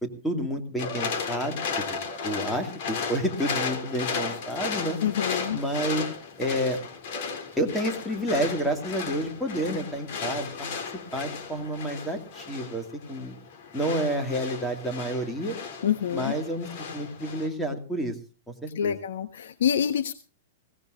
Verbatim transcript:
Foi tudo muito bem pensado, quer dizer, eu acho que foi tudo muito bem pensado, né, Uhum. mas, eh, eu tenho esse privilégio, graças a Deus, de poder, né, estar em casa, participar de forma mais ativa. Eu sei que não é a realidade da maioria, Uhum. mas eu me sinto muito privilegiado por isso, com Que certeza. legal. E e me diz